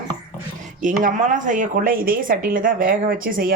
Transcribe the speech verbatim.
எங்கள் அம்மாலாம் செய்யக்குள்ள இதே சட்டியில் தான் வேக வச்சு செய்ய